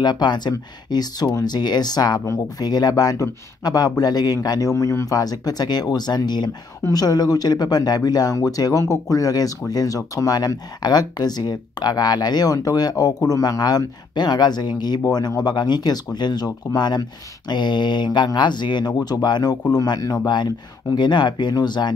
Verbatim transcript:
laphansi isithunzi esabo ngokuvikela abantu ababulaleke ingane yomunye umfazi kuphetha ke uZandile. Umsholo lokutshela iphephandaba ilanga ukuthi konke okukhulunywa ke ezinkundleni zokuxhumana akagqizi ke qakala. Leyo nto ke okhuluma ngayo bengakaze ke ngiyibone ngoba kangikho ezinkundleni zokuxhumana eh ngangazi ke nokuthi ubani okhuluma nobani ungenaphi yena uZandile.